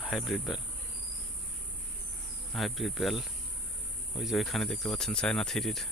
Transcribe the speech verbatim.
Hybrid bell, hybrid bell. ওই যে ওইখানে দেখতে পাচ্ছেন চায়না থ্রির